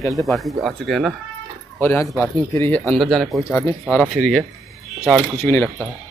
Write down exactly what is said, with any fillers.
निकलते पार्किंग पे आ चुके हैं ना, और यहाँ की पार्किंग फ्री है, अंदर जाने कोई चार्ज नहीं, सारा फ्री है, चार्ज कुछ भी नहीं लगता है।